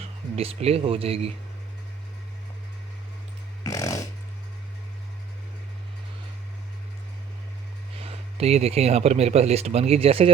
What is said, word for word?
Display हो जाएगी। तो ये देखें यहाँ पर मेरे पास लिस्ट बन गई। जैसे